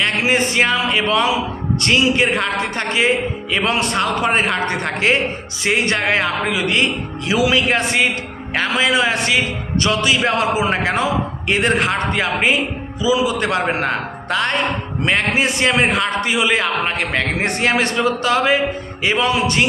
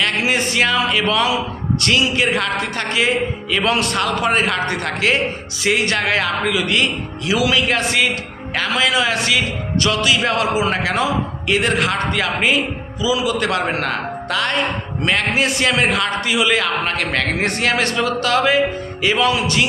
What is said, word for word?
Magnesium এবং জিঙ্কের ঘাটতি থাকে এবং সালফারের ঘাটতি থাকে, সেই জায়গায় আপনি যদি হিউমিক অ্যাসিড, অ্যামাইনো অ্যাসিড যতই ব্যবহার করুন না কেন, এদের ঘাটতি আপনি পূরণ করতে পারবেন না। তাই ম্যাগনেসিয়ামের ঘাটতি হলে আপনাকে ম্যাগনেসিয়াম স্প্রে করতে হবে এবং জিঙ্ক